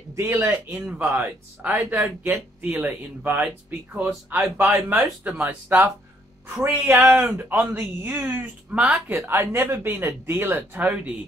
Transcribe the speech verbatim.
dealer invites. I don't get dealer invites because I buy most of my stuff pre-owned on the used market. I've never been a dealer toady.